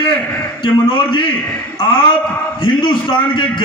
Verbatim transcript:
कि मनोहर जी आप हिंदुस्तान के